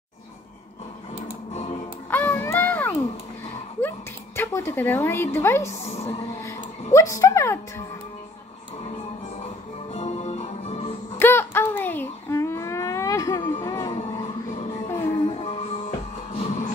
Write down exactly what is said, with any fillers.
Oh no! وتحبوا كذا هاي الديفايس واجتمعت. Go away.